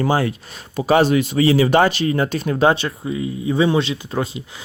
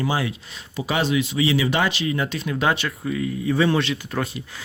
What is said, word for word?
мають, показують свої невдачі, і на тих невдачах і ви можете трохи